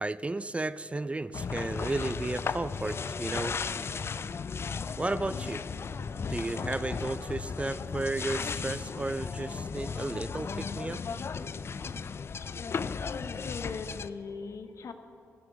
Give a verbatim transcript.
I think snacks and drinks can really be a comfort, you know. What about you? Do you have a go-to snack where you're stressed or just need a little pick-me-up?